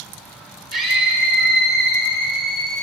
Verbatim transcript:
(no speech)